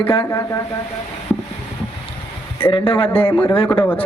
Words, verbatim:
రెండవ అధ్యాయం ఇరవై ఒకటవ వచనం